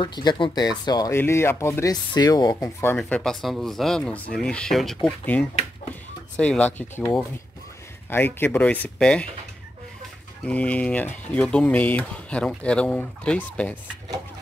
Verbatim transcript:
O que que acontece, ó, ele apodreceu, ó, conforme foi passando os anos, ele encheu de cupim, sei lá o que que houve, aí quebrou esse pé e, e o do meio, eram, eram três pés.